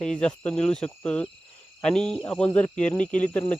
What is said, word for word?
उत्पन्नही जास्त मिळू शकतं आणि आपण जर पेरणी केली तर नक्की